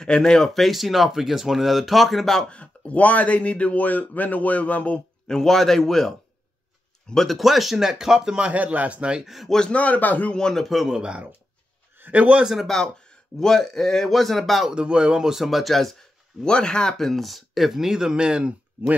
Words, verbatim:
and they are facing off against one another, talking about why they need to win the Royal Rumble and why they will. But the question that popped in my head last night was not about who won the promo battle. It wasn't about what. It wasn't about the Royal Rumble so much as what happens if neither men win.